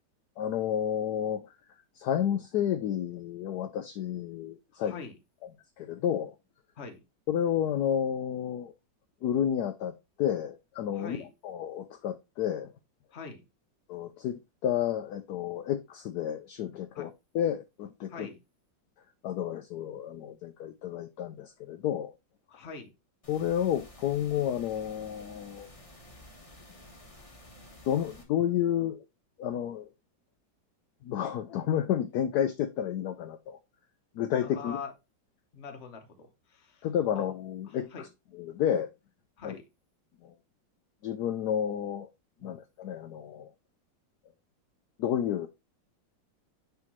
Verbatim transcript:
あの、債務整理を私、最近しはい。たんですけれど、はい。それを、あの、売るにあたって、あの、ノーはい。トを使って、はい。とツイッター、えっと、X で集客をはい。して売っていくはい。アドバイスをあの前回いただいたんですけれど、はい。それを今後、あの、どの、どういう、あの、どどのように展開していったらいいのかなと。具体的に。ああ、なるほどなるほど。例えば、あの、まあ、は X い。で、あのはい。自分の、なんですかね、あの、どういう